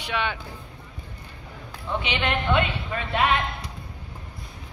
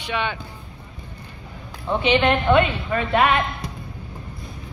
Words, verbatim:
Shot. Okay then. Oy, heard that.